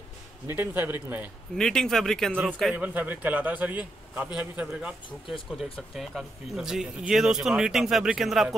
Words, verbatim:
Knitting fabric में, knitting fabric के अंदर ओके रिबन फैब्रिक कहलाता है सर। ये काफी हैवी फैब्रिक, आप छू के इसको देख सकते हैं, काफी फील कर सकते हैं जी। ये दोस्तों नीटिंग फैब्रिक के अंदर आपको